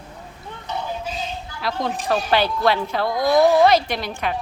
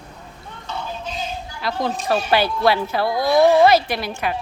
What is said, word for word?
เอาคุณเขาไปกวนเขาโอ้ยจะเป็นคัก